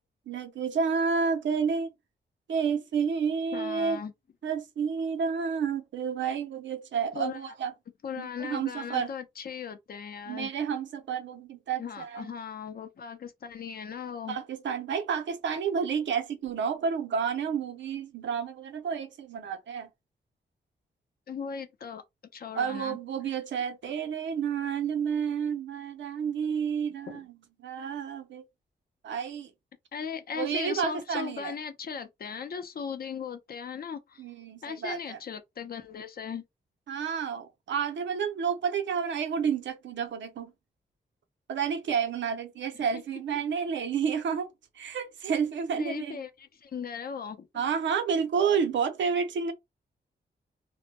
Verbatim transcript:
लग जा गले के फिर हाँ हंसी रात। भाई वो भी अच्छा है। और वो वाला पुराने हम गाने तो सफर, अच्छे ही होते हैं यार। मेरे हम सफर, वो भी कितना अच्छा हाँ है। हाँ, वो पाकिस्तानी है ना वो। पाकिस्तान भाई, पाकिस्तानी भले ही कैसी क्यों ना हो, पर वो गाने और मूवीज ड्रामे वगैरह तो एक से एक बनाते हैं। वही तो, छोड़ो और वो ना। वो भी अच्छा है, तेरे नाल मैं मरांगी रात रावे। भाई अरे वो ये भी ऐसे सॉन्ग सॉन्ग पाकिस्तानी है। गाने अच्छे लगते हैं ना, जो सूदिंग होते हैं ना। हम्म, सही ऐसे बात नहीं है। अच्छे लगते गंदे से। हाँ, आधे मतलब लोग पता है क्या बना, एक वो ढिंचक पूजा को देखो, पता नहीं क्या ही बना देती है, सेल्फी मैंने ले लिया सेल्फी मैंने मेरी ले ली। फेवरेट सिंगर है वो। हाँ हाँ बिल्कुल, बहुत फेवरेट सिंगर।